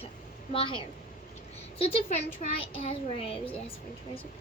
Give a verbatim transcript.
My hair. So it's a french fry. It has rose. It has french fries.